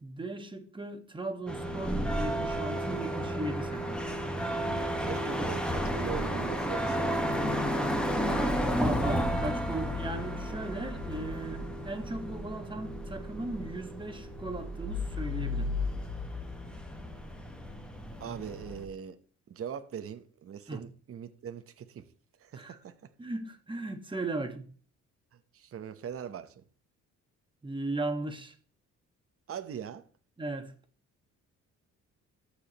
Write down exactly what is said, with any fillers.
D şıkkı Trabzonspor yani şöyle e, en çok gol atan takımın yüz beş gol attığını söyleyebilirim. Abi e, cevap vereyim ve senin ümitlerini tüketeyim. Söyle bakayım. Fenerbahçe. Yanlış. Hadi ya. Evet.